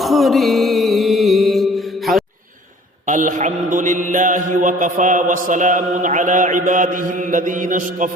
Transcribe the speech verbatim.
الحمد لله وكفى وسلام على عباده الذين اصطفى